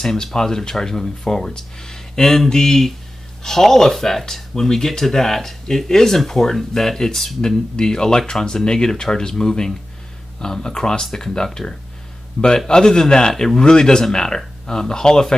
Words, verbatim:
same as positive charge moving forwards. And the Hall effect, when we get to that, it is important that it's the, the electrons, the negative charges, moving um, across the conductor. But other than that, it really doesn't matter. Um, the Hall effect